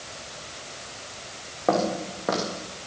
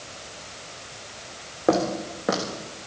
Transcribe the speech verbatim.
(no speech)